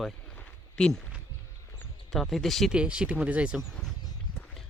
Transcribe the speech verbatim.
तीन. तर आता इथे शेती आहे, शेतीमध्ये जायचं.